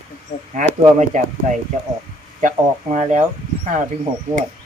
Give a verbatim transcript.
หาตัวมาจับใส่จะออกจะออกมาแล้วห้าถึงหกงวด